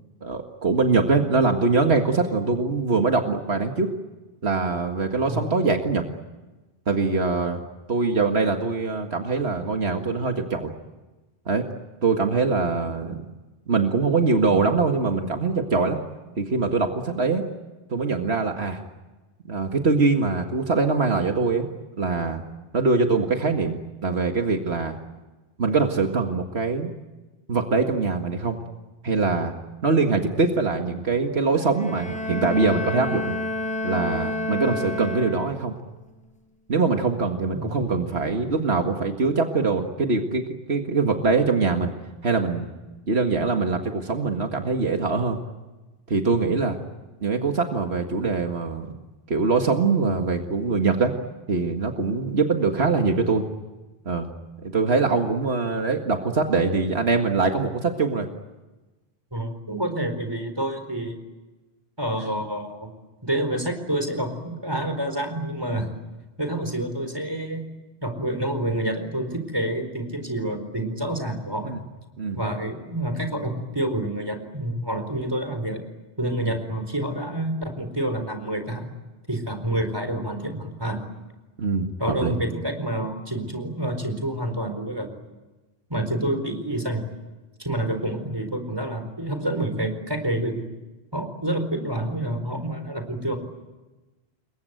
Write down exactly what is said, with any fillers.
ờ, của bên Nhật ấy, nó làm tôi nhớ ngay cuốn sách mà tôi cũng vừa mới đọc được vài tháng trước, là về cái lối sống tối giản của Nhật. Tại vì ờ, tôi giờ gần đây là tôi ờ, cảm thấy là ngôi nhà của tôi nó hơi chật chội đấy. Tôi cảm thấy là mình cũng không có nhiều đồ lắm đâu, nhưng mà mình cảm thấy nó chật chội lắm. Thì khi mà tôi đọc cuốn sách đấy, tôi mới nhận ra là à, à cái tư duy mà cái cuốn sách đấy nó mang lại cho tôi ấy, là nó đưa cho tôi một cái khái niệm là về cái việc là mình có thật sự cần một cái vật đấy trong nhà mình hay không, hay là nó liên hệ trực tiếp với lại những cái cái lối sống mà hiện tại bây giờ mình có thể áp dụng, là mình có thật sự cần cái điều đó hay không. Nếu mà mình không cần thì mình cũng không cần phải lúc nào cũng phải chứa chấp cái đồ cái điều cái cái cái, cái vật đấy trong nhà mình, hay là mình chỉ đơn giản là mình làm cho cuộc sống mình nó cảm thấy dễ thở hơn. Thì tôi nghĩ là những cái cuốn sách mà về chủ đề mà kiểu lối sống mà về của người Nhật đấy, thì nó cũng giúp ích được khá là nhiều cho tôi. Ờ, thì tôi thấy là ông cũng ờ, đấy, đọc cuốn sách để thì anh em mình lại có một cuốn sách chung rồi. Ừ, cũng có thể bởi vì tôi thì ở đấy là về sách tôi sẽ đọc khá là đa dạng, nhưng mà hơi khác một xíu, tôi sẽ đọc về nếu mà về người Nhật tôi thích cái tính kiên trì và tính rõ ràng của họ ấy. Ừ. Và cái là cách họ đặt mục tiêu của người Nhật. Ừ, hoặc là tôi như tôi đã làm việc ấy. Tôi thấy người Nhật mà khi họ đã đặt mục tiêu là làm mười cái thì cả mười cái đều hoàn thiện hoàn toàn. Ừ. Đó Hợp là lý. một cái tính cách mà chỉnh chu uh, chỉnh chu hoàn toàn đối với cả mà chúng tôi bị dành khi mà làm việc cùng thì tôi cảm giác là bị hấp dẫn bởi cái cách đấy, bởi vì họ rất là quyết đoán, như là họ mà đã đặt mục tiêu